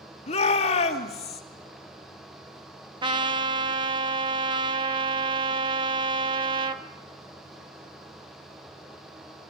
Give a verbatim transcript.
Loose!